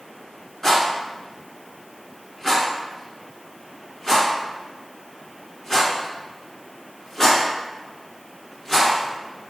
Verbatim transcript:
(no speech)